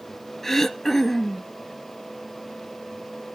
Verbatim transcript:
(no speech)